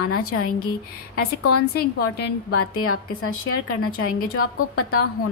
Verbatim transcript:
आना चाहेंगी? ऐसे कौन से इम्पॉर्टेंट बातें आपके साथ शेयर करना चाहेंगे जो आपको पता होना